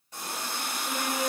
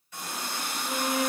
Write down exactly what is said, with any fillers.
(no speech)